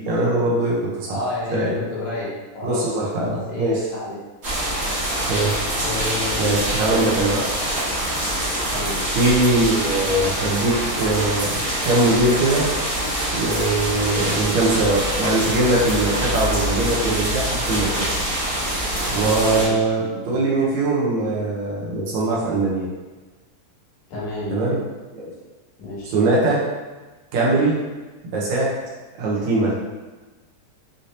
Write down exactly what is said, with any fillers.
يعني انا برضه ايه كنت صح اه يعني انت فاهم. كنت قريب نص خلاص درجة. خلاص ايه ماشي. نفتح عليه. ماشي هقول لك انا بقى. في آه، هديك آه، كام مدير كده آه، من كام سنة، يعني مش هجيب لك القطعة بس هجيب لك البتاع كله، وتقول لي مين فيهم آه، متصنف في ألمانيا. تمام تمام؟ ماشي. سوناتا، كامري، باسات، التيما.